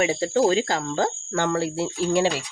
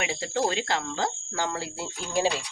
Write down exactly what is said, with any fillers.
എടുത്തിട്ട് ഒരു കമ്പ് നമ്മൾ ഇത് ഇങ്ങനെ വെക്കും.